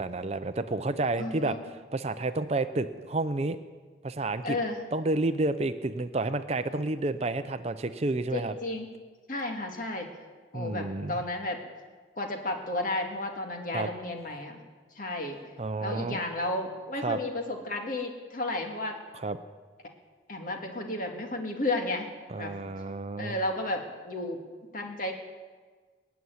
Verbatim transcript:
แต่นั้นแหละแต่ผมเข้าใจอืที่แบบมภาษาไทยต้องไปตึกห้องนี้ภาษาอังเอกฤษต้องอเดินรีบเดินไปอีกตึกหนึ่งต่อให้มันไกลก็ต้องรีบเดินไปให้ทันตอนเช็คชื่อใช่จไหมครับริงๆใช่ค่ะใช่โอ้อืแบบตอนนั้นมแบบกว่าจะปรับตัวได้เพราะว่าตอนนั้นคย้ายรับโรงเรียนใหม่อ่ะใช่อ๋อแล้วอีกอย่างเราไม่ครับค่อยมีประสบการณ์ที่เท่าไหร่เพราะว่าครับแอแอมมาเป็นคนที่แบบไม่ค่อยมีเพื่อนไงอ่แบบาเออเราก็แบบอยู่ตั้งใจ